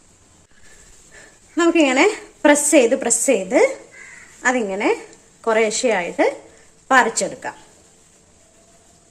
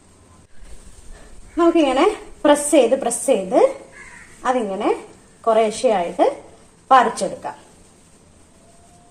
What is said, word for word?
നമുക്കിങ്ങനെ പ്രസ് ചെയ്ത് പ്രസ് ചെയ്ത് അതിങ്ങനെ കുറേശ്ശെയായിട്ട് പറിച്ചെടുക്കാം.